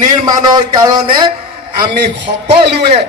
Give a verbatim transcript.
নিৰ্মাণৰ কাৰণে আমি সকলোৱে